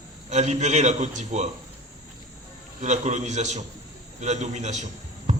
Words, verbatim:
à libérer la Côte d'Ivoire de la colonisation, de la domination.